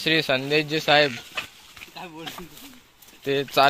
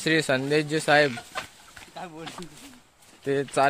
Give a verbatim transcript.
श्री संदेशजी साहेब ते चाल